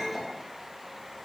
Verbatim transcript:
(no speech)